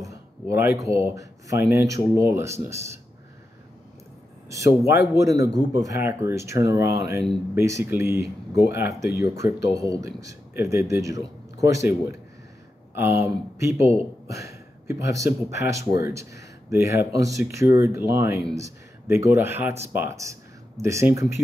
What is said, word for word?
what I call financial lawlessness. So why wouldn't a group of hackers turn around and basically go after your crypto holdings if they're digital? Of course they would. Um, people, people have simple passwords. They have unsecured lines. They go to hotspots. The same computer